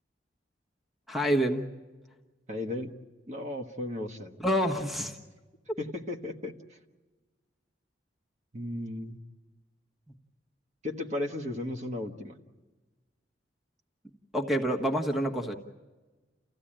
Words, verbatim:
Hayden. Hayden. No, fue Mozart. No. Mm, ¿Qué te parece si hacemos una última? Ok, pero vamos a hacer una cosa.